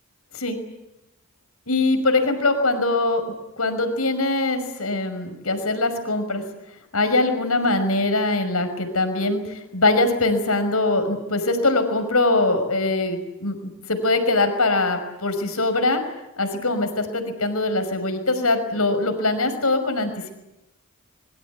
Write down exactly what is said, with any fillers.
Sí. Y, por ejemplo, cuando cuando tienes, em, que hacer las compras, ¿hay alguna manera en la que también vayas pensando, pues esto lo compro, eh, mm, se puede quedar para por si sobra, así como me estás platicando de las cebollitas? O sea, ¿lo lo planeas todo con anticipación?